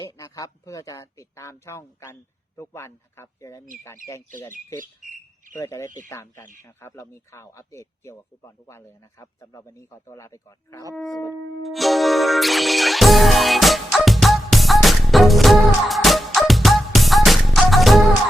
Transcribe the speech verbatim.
นะครับเพื่อจะติดตามช่องกันทุกวันนะครับจะได้มีการแจ้งเตือนคลิปเพื่อจะได้ติดตามกันนะครับเรามีข่าวอัปเดตเกี่ยวกับฟุตบอลทุกวันเลยนะครับสำหรับวันนี้ขอตัวลาไปก่อนครับสวัสดี